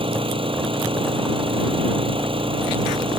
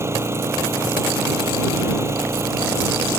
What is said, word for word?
(no speech)